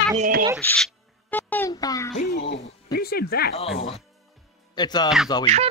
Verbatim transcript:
Oh. Who said that? Oh. It's um Zoe.